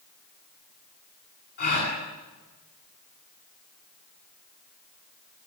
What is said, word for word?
(no speech)